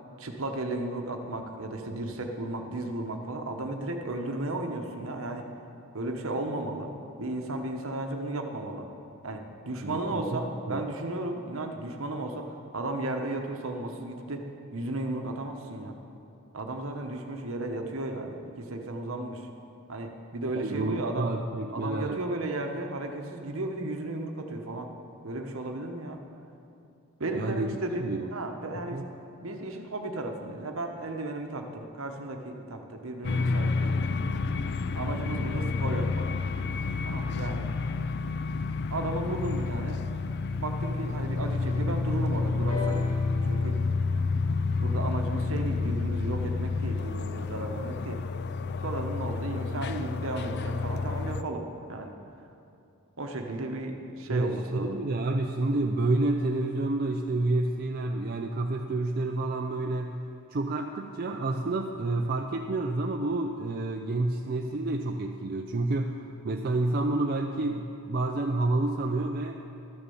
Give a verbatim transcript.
çıplak elle yumruk atmak ya da işte dirsek vurmak, diz vurmak falan, adamı direkt öldürmeye oynuyorsun ya. Yani böyle bir şey olmamalı. Bir insan bir insana bence bunu yapmamalı. Yani düşmanın olsa, ben düşünüyorum, inan ki düşmanım olsa, adam yerde yatıyor savunmasız, gidip de yüzüne yumruk atamazsın ya. Adam zaten düşmüş yere yatıyor ya, iki seksen uzanmış. Hani bir de öyle şey oluyor, adam adam yatıyor böyle yerde hareketsiz, gidiyor bir de yüzüne yumruk atıyor falan. Böyle bir şey olabilir mi ya? Benim demek istediğim, ha, yani biz işin hobi tarafındayız. Ha, ben eldivenimi taktım, karşımdaki taktı, birbirimizi çarptık. Amacımız burada spor yapmak. Yani adama vurdum bir tane. Baktım ki hani bir acı çekiyor, ben dururum orada durarsaydım. Çünkü burada amacımız şey değil, birbirimizi yok etmek değil, birbirimizi zarar vermek değil. Sonra bunun oldu, iyi, sen iyi devam edeceksin falan, tamam yapalım. Yani o şekilde bir şey olsun. Ya abi şimdi böyle televizyonda işte U F C'ler, yani kafes dövüşleri falan böyle çok arttıkça aslında e, fark etmiyoruz ama bu e, genç nesli de çok etkiliyor. Çünkü mesela insan bunu belki bazen havalı sanıyor ve